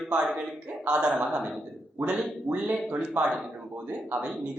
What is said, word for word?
தொழிற்பாடுகளுக்கு ஆதாரமாக அமைகிறது. உடலின் உள்ளே தொழிற்பாடு என்றும் போது அவை மிக